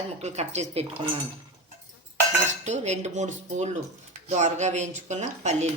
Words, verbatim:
ముక్కలు కట్ చేసి పెట్టుకున్నాను. నెక్స్ట్ రెండు మూడు స్పూన్లు దోరగా వేయించుకున్న పల్లీలు,